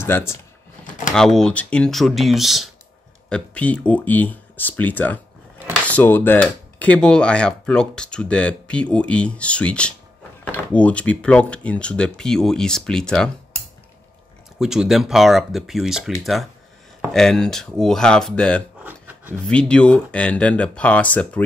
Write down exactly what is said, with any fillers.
that I will introduce a P O E splitter. So the cable I have plugged to the P O E switch will be plugged into the P O E splitter, which will then power up the P O E splitter, and we'll have the video and then the power separation